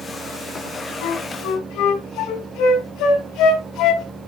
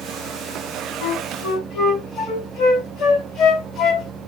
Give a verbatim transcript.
(no speech)